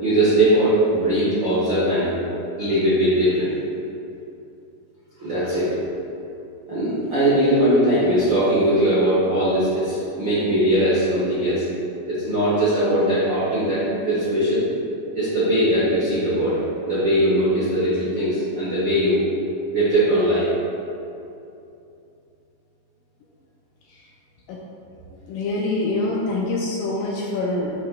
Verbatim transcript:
You just step out, breathe, observe, and live a bit differently. That's it. And I really want to thank you. Talking with you about all this, it's make me realize something else. It's not just about that outing that feels special. It's the way that you see the world, the way you notice the little things, and the way you reflect on life. Really, you know, thank you so much for